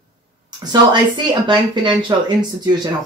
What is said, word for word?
So I see a bank, financial institution,